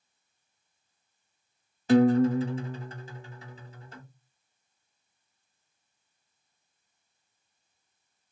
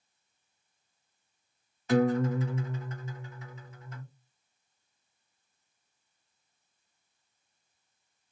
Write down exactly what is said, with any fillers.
(no speech)